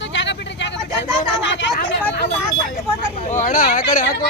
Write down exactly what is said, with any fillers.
ಜಾಗ ಬಿಡ್ರಿ ಜಾಗ ಬಿಡ್ರಿ ಅಣ್ಣ ಆ ಕಡೆ ಹಾಕೋ